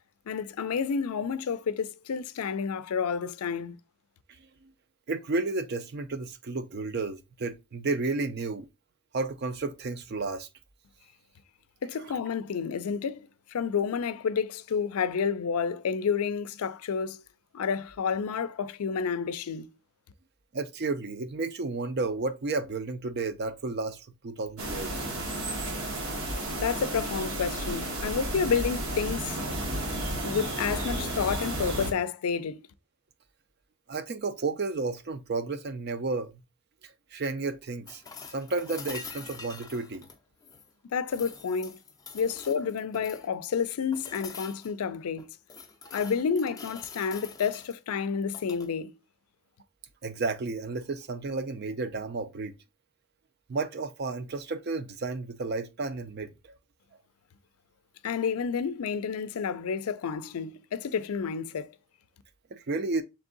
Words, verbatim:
And it's amazing how much of it is still standing after all this time. It really is a testament to the skill of builders that they really knew how to construct things to last. It's a common theme, isn't it? From Roman aqueducts to Hadrian Wall, enduring structures are a hallmark of human ambition. Absolutely. It makes you wonder what we are building today that will last for two thousand years. That's a profound question. I hope we are building things with as much thought and purpose as they did. I think our focus is often on progress and never shinier things, sometimes at the expense of longevity. That's a good point. We are so driven by obsolescence and constant upgrades. Our building might not stand the test of time in the same way. Exactly, unless it's something like a major dam or bridge. Much of our infrastructure is designed with a lifespan in mid. And even then, maintenance and upgrades are constant. It's a different mindset. It really is.